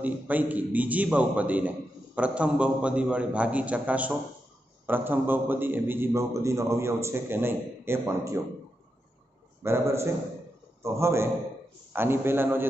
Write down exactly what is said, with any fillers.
પૈકી બીજી બહુપદીને પ્રથમ બહુપદી વડે ભાગી ચકાસો। પ્રથમ બહુપદી એ બીજી બહુપદીનો અવયવ છે કે નહીં એ પણ કહો। બરાબર છે। તો હવે આની પહેલાંનો જે